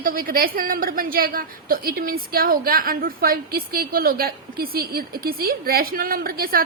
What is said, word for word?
तो एक rational number बन जाएगा। तो इट मीन्स क्या हो गया, अंडर रूट फाइव किसके इक्वल हो गया, किसी किसी रैशनल नंबर के साथ